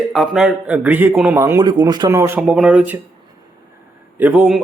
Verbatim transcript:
আপনার গৃহে কোনো মাঙ্গলিক অনুষ্ঠান হওয়ার সম্ভাবনা রয়েছে এবং